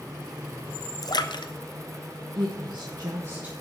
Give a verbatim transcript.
It was just